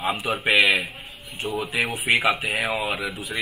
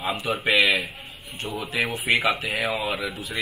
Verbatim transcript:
आमतौर पे जो होते हैं वो फेक आते हैं और दूसरे